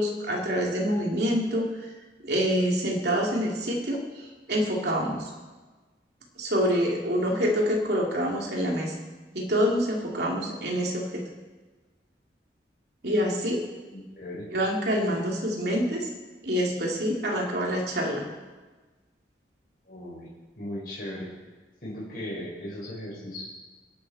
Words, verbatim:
a través del movimiento, eh, sentados en el sitio, enfocábamos sobre un objeto que colocábamos en la mesa y todos nos enfocábamos en ese objeto. Y así iban calmando sus mentes y después sí arrancaba la charla. Uy, muy chévere. Siento que esos ejercicios